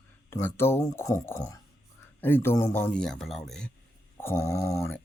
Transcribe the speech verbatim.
ဒီမှာသုံးခွန်ခွန်အဲ့ဒီသုံးလုံးပေါင်းကြီးကဘယ်လောက်လဲခွန်တဲ့